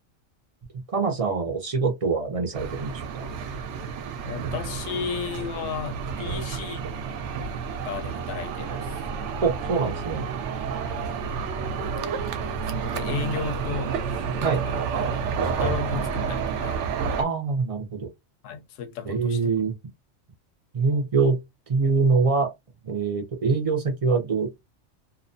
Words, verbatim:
かなさんはお仕事は何されてるんでしょうか？私は ピーシー 側で働いています。お、そうなんですね。営業とはい。カタログを作ったりとか、ああ、なるほど。はい、そういったえことをしてます。ー、営業っていうのは、えーと、営業先はどう？